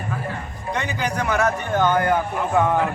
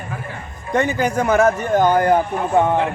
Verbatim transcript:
कहीं ना कहीं से महाराज